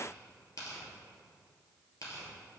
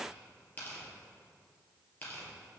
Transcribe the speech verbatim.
(no speech)